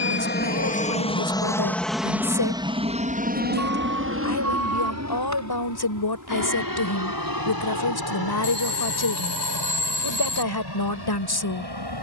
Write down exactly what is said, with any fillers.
this beautiful smile and said, "Indeed, I went beyond all bounds in what I said to him with reference to the marriage of our children. Would that I had not done so."